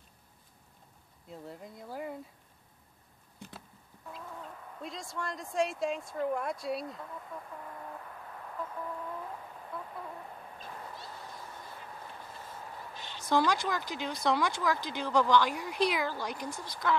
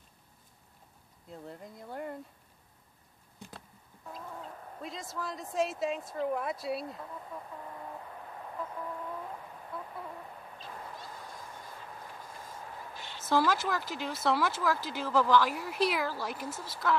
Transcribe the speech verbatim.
You live and you learn. We just wanted to say thanks for watching. So much work to do, so much work to do, but while you're here, like and subscribe.